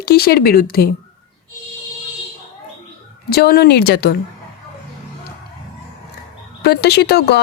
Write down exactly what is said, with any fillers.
কিসের বিরুদ্ধে? যৌন নির্যাতন। প্রত্যাশিত গ